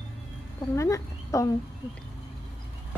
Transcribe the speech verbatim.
ตรงนั้นอะตรง